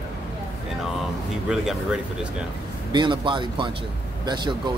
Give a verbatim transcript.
and um, he really got me ready for this game. Being a body puncher, that's your goal.